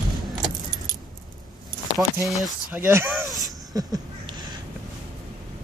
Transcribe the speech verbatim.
Spontaneous, I guess.